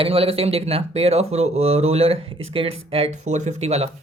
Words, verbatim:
second वाले का same देखना, pair of roller skates eight four fifty वाला